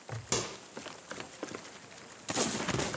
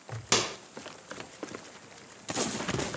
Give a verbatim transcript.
(no speech)